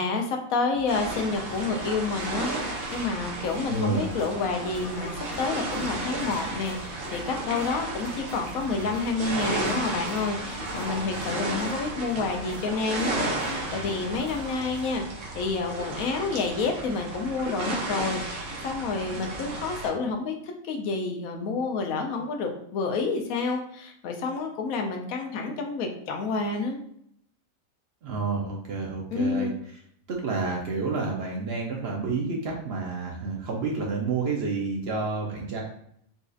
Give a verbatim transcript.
À, sắp tới, ơ, sinh nhật của người yêu mình á, nhưng mà, kiểu, mình hổng biết Ừm. lựa quà gì, mà sắp tới là cũng là tháng một nè, thì cách đâu đó cũng chỉ còn có mười lăm hai mươi ngàn nữa mà bạn ơi. Mà mình thiệt sự là hổng có biết mua quà gì cho nam hết, tại vì mấy năm nay nha, thì, ờ, quần áo, giày dép thì mình cũng mua rồi hết rồi, xong rồi mình cứ khó xử là hổng biết thích cái gì, rồi mua rồi lỡ hổng có được vừa ý thì sao? Rồi xong á cũng làm mình căng thẳng trong việc chọn quà nữa. Ờ, ô kê, ô kê. Ừm. Tức là, kiểu là, bạn đang rất là bí cái cách mà không biết là nên mua cái gì cho bạn trai